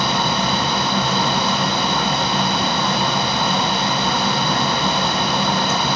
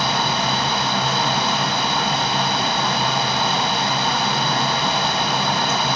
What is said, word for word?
(no speech)